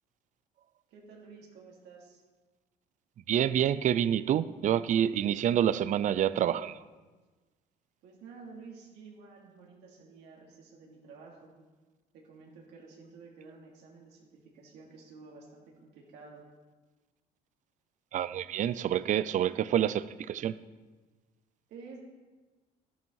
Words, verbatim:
¿Qué tal, Luis? ¿Cómo estás? Bien, bien, Kevin, ¿y tú? Yo aquí iniciando la semana ya trabajando. Pues nada, Luis, yo igual, ahorita salí a receso de mi trabajo. Te comento que recién tuve que dar un examen de certificación que estuvo bastante complicado. Ah, muy bien. ¿Sobre qué, sobre qué fue la certificación?